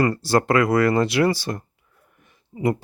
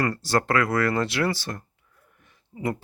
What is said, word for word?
Запригує на джинси. Ну,